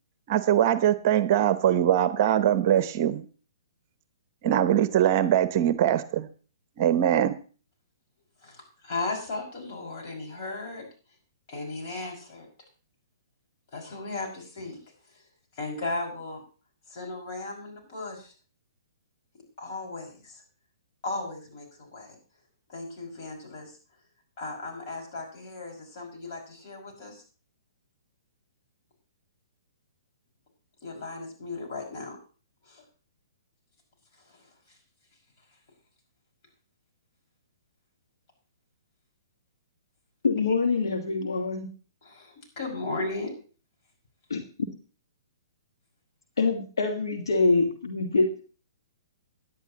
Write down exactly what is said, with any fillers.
I said, well, I just thank God for you, Rob. God gonna bless you. And I release the land back to you, Pastor. Amen. I sought the Lord, and he heard, and he answered. That's what we have to seek. And God will send a ram in the bush. He always, always makes a way. Thank you, Evangelist. Uh, I'm going to ask Doctor Harris, is there something you'd like to share with us? Your line is muted right now. Good morning, everyone. Good morning. Every day we get